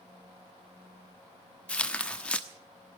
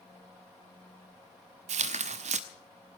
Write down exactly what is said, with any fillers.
(no speech)